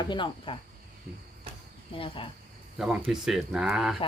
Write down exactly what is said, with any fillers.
พี่น้องค่ะนี่นะคะระวังพิเศษนะ